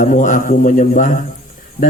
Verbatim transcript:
Kamu aku menyembah dan